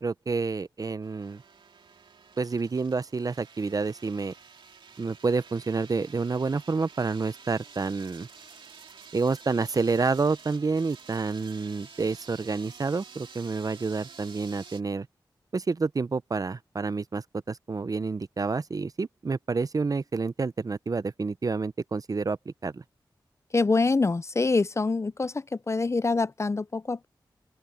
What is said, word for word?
Creo que en pues, dividiendo así las actividades sí me me puede funcionar de de una buena forma para no estar tan, digamos, tan acelerado también y tan desorganizado. Creo que me va a ayudar también a tener, pues, cierto tiempo para para mis mascotas, como bien indicabas. Y sí, me parece una excelente alternativa, definitivamente considero aplicarla. Qué bueno, sí, son cosas que puedes ir adaptando poco a